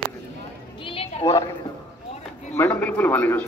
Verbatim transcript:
और आगे मैडम बिल्कुल वाले जो